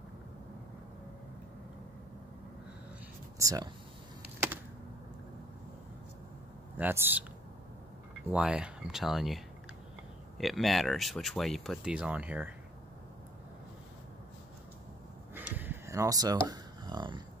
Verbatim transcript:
So that's why I'm telling you it matters which way you put these on here. And also, um,